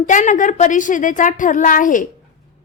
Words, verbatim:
कोणत्या नगर परिषदेचा ठरला आहे?